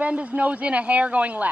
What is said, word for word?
bend his nose in a hair going left.